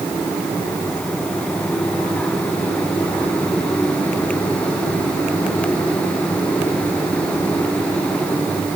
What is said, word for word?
(no speech)